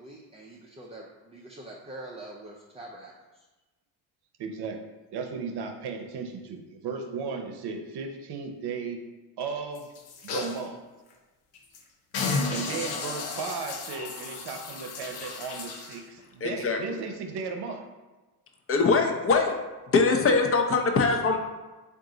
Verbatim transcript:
And you can show that you can show that parallel with Tabernacles. Exactly. That's what he's not paying attention to. Verse one, it said fifteenth day of the month. And then verse five says, and it shall come to pass that on the sixth day. Exactly. It didn't say sixth day of the month. Wait, wait. Did it say it's gonna come to pass on?